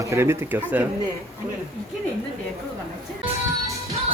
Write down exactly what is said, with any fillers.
그래 밑에 게 없어요? 있네. 아니 있기는 있는데 그거가 맞지?